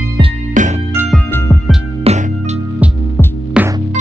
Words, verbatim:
(no speech)